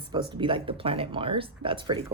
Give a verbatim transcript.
It's supposed to be like the planet Mars. That's pretty cool.